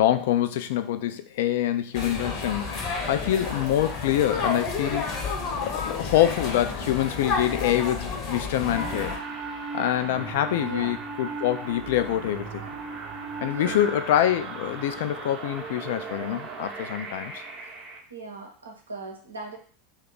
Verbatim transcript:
long conversation about this A I and the human interaction, I feel more clear and I feel hopeful that humans will guide A I with wisdom and care. And I'm happy we could talk deeply about everything. And we should uh, try uh, this kind of topic in future as well, you know, after some times. Yeah, of course. That